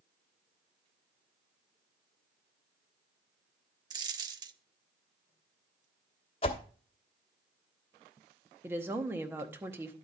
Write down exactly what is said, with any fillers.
It is only about twenty